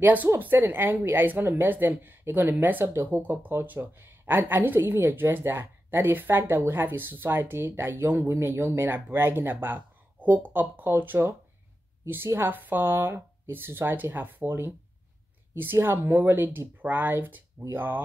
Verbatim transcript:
They are so upset and angry that it's going to mess them. They're going to mess up the hookup culture. And I need to even address that. That the fact that we have a society that young women, young men are bragging about hookup culture. You see how far the society have fallen. You see how morally deprived we are.